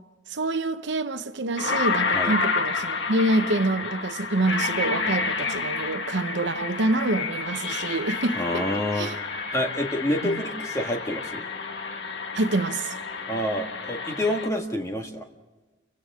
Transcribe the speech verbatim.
そういう系も好きだし、なんか韓はい。国のその恋愛系の、なんかそ今のすごい若い子たちが見るカンドラマみたいなのも見ますし、ああ。あ、えっと、ネットフリックス入ってます？入ってます。ああ、えイテウォンクラスで見ました？